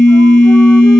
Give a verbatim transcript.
(no speech)